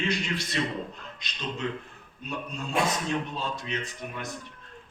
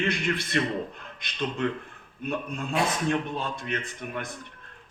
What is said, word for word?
Прежде всего, чтобы на, на нас не была ответственность